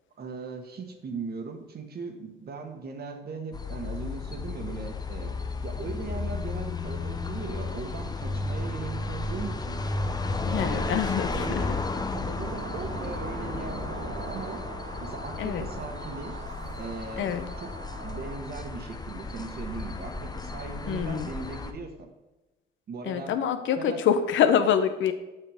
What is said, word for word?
Eee, hiç bilmiyorum. Çünkü ben genelde hep hani az önce söyledim ya böyle eee, ya öyle yerler genelde kalabalık oluyor ya oradan kaçmaya yönelik olduğum için He, eee, anladım. kalabalık olmayan öyle yerler var ama mesela Afrika Evet, sahili eee, evet. çok benzer bir şekilde senin söylediğin gibi Afrika Hı hı. sahillerinden denize giriyorsan bu arada Evet ben ama Akyaka çok kalabalık bir